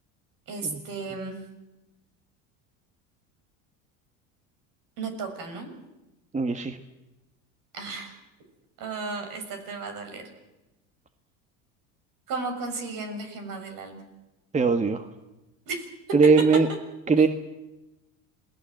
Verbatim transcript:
Este, me toca, ¿no? Y sí, Ah, esta te va a doler. ¿Cómo consiguen de gema del alma? te odio. Créeme, créeme